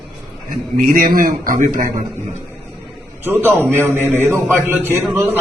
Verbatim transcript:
మీరేమీ అభిప్రాయపడుతున్నారు? చూద్దాం. మేము నేను ఏదో పార్టీలో చేరిన రోజు